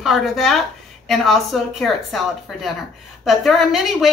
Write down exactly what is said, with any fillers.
part of that, and also carrot salad for dinner. But there are many ways